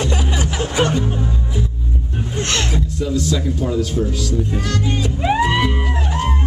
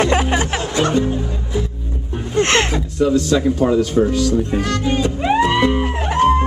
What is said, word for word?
Still have the second part of this verse. Let me think.